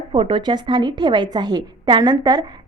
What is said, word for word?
फोटोच्या स्थानी ठेवायचं आहे। त्यानंतर